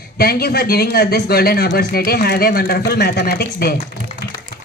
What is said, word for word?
Thank you for giving us this golden opportunity. Have a wonderful mathematics day.